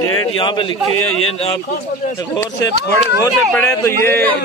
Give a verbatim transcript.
date यहाँ पे लिखी हुई है, ये आप गौर से बड़े गौर से पढ़े तो ये